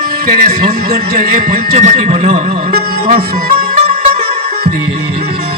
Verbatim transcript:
केड़े सौंदर्य ए पंचवटी बनो प्रिय